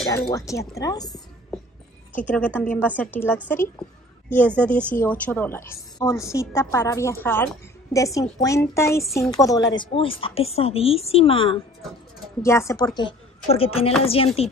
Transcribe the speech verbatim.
algo aquí atrás que creo que también va a ser T-Luxury y es de dieciocho dólares. Bolsita para viajar de cincuenta y cinco dólares. Uy, está pesadísima. Ya sé por qué. Porque tiene las llantitas